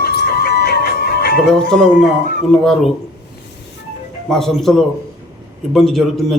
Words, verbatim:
ఒక వ్యవస్థలో ఉన్న ఉన్నవారు మా సంస్థలో ఇబ్బంది జరుగుతుందని